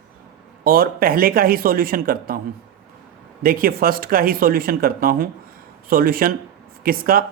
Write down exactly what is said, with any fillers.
और पहले का ही सॉल्यूशन करता हूँ। देखिए फर्स्ट का ही सॉल्यूशन करता हूँ। सॉल्यूशन किसका?